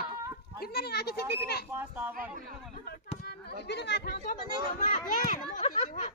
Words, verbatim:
Kim na rin ate sige sige. Hindi na nga tao to man na yung mga. Yeah, namo ati ha.